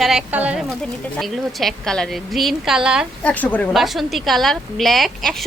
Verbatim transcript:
যারা এক কালারের মধ্যে নিতে চান, এগুলো হচ্ছে এক কালারের, গ্রিন কালার একশো করে, বাসন্তী কালার, ব্ল্যাক একশো